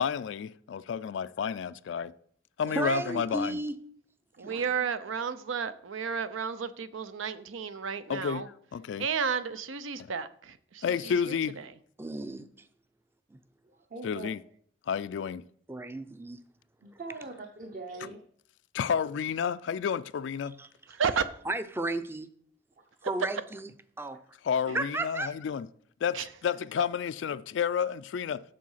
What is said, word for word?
Finally, I was talking to my finance guy. How many rounds am I buying? We are at rounds left. We are at rounds left equals nineteen right now. Okay. Okay. And Susie's back. Susie's hey, Susie. Today. Susie, how you doing? Brandy. Oh, lovely day. Tarina, how you doing, Tarina? Hi, Frankie. Frankie. Oh. Tarina, how you doing? That's that's a combination of Tara and Trina.